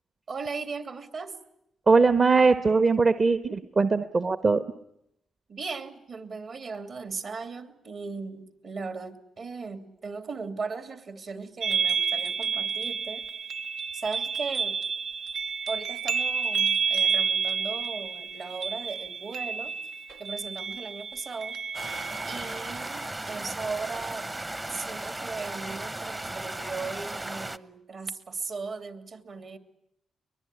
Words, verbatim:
Hola Irian, ¿cómo estás? Hola Mae, ¿todo bien por aquí? Cuéntame cómo va todo. Bien, vengo llegando de ensayo y la verdad eh, tengo como un par de reflexiones que me gustaría compartirte. Sabes que ahorita estamos eh, remontando la obra de El vuelo que presentamos el año pasado y esa obra siento que a mí me transgredió y me traspasó de muchas maneras.